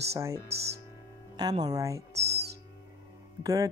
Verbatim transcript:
Jebusites, Amorites, Girgashites,